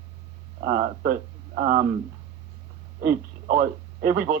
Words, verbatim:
Uh, but um, it's I, everybody.